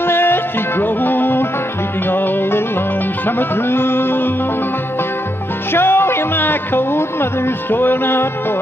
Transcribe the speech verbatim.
As she grows, sleeping all the long summer through. Show him my cold mother's soil not for